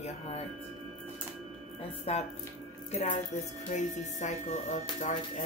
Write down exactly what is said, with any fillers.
your heart and stop, get out of this crazy cycle of dark